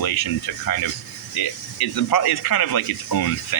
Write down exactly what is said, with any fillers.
to kind of it, it's it's kind of like its own thing.